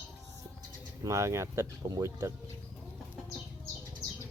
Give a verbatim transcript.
mà ngạt tịch của mùi tịch